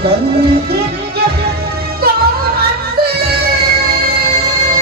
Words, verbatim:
cần thiết nhất